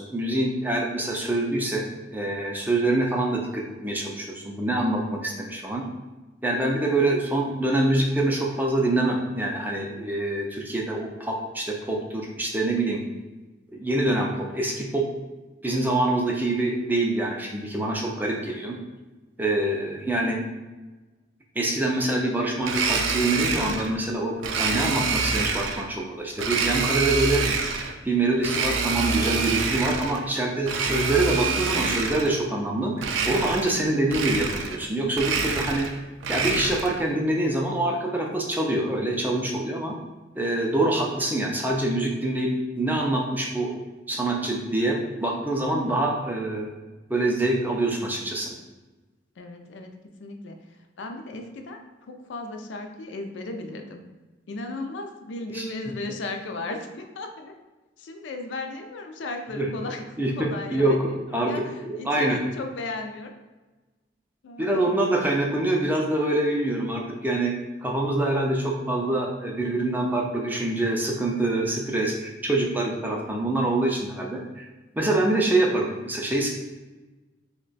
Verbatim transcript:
Müziğin eğer mesela sözlüyse, eee, sözlerine falan da dikkat etmeye çalışıyorsun. Bu ne anlatmak istemiş falan. Yani ben bir de böyle son dönem müziklerini çok fazla dinlemem. Yani, hani, eee, Türkiye'de o pop, işte, pop'tur, işte, ne bileyim, yeni dönem pop. Eski pop bizim zamanımızdaki gibi değil yani şimdiki bana çok garip geliyor. Eee, yani eskiden mesela bir Barış Manço şarkısı dinlediğim zaman ben mesela o ya ne anlatmak istemiş Barış Manço burada? İşte bir böyle bir melodisi var, tamam güzel bir ritmi var ama içeride sözlere de baktığın zaman sözler de çok anlamlı. Onu anca senin dediğin gibi yapabiliyorsun. Yoksa öbür türlü, hani, ya bir iş yaparken dinlediğin zaman o arka tarafta çalıyor, öyle çalmış oluyor ama, eee, doğru haklısın yani sadece müzik dinleyip ne anlatmış bu sanatçı diye baktığın zaman daha, eee, böyle zevk alıyorsun açıkçası. Evet, evet, kesinlikle. Ben bir de eskiden çok fazla şarkıyı ezbere bilirdim. İnanılmaz bildiğim ve ezbere şarkı vardı yani. Şimdi ezberleyemiyorum şarkıları kolay kolay yani. Yok, Ya artık içeriğini aynen. çok beğenmiyorum. Hı Biraz hı. ondan da kaynaklanıyor, biraz da böyle bilmiyorum artık yani kafamızda herhâlde çok fazla, eee, birbirinden farklı düşünce, sıkıntı, stres, çocuklar bir taraftan bunlar olduğu için herhâlde. Mesela ben bir de şey yaparım, mesela şeyi s